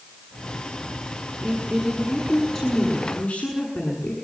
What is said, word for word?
It, it, it happened to me. I should have been a thief.